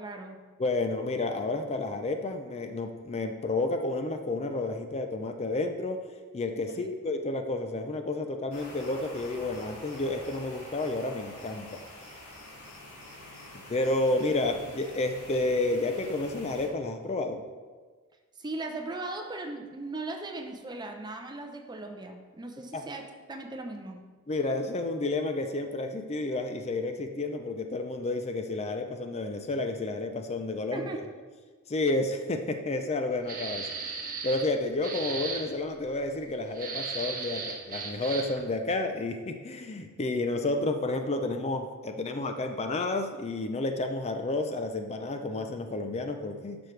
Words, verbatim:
Claro. Bueno, mira, ahora hasta las arepas me, no- me provoca comérmelas con una rodajita de tomate adentro y el quesito y toda la cosa. O sea, es una cosa totalmente loca que yo digo, bueno, antes yo esto no me gustaba y ahora me encanta. Pero mira, ya- este, ya que conoces las arepas, ¿las has probado? Sí, las he probado, pero no las de Venezuela, nada más las de Colombia. No sé si sea exactamente lo mismo. Mira, ese es un dilema que siempre ha existido y, va- y seguirá existiendo porque todo el mundo dice que si las arepas son de Venezuela, que si las arepas son de Colombia. Sí, es, eso es algo que no acaba de ser. Pero fíjate, yo como buen venezolano te voy a decir que las arepas son de acá. Las mejores son de acá y, y nosotros, por ejemplo, tenemos, eh, tenemos acá empanadas y no le echamos arroz a las empanadas como hacen los colombianos porque